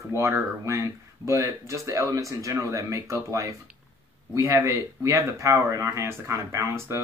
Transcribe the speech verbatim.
water or wind, but just the elements in general that make up life. We have it. We have the power in our hands to kind of balance those.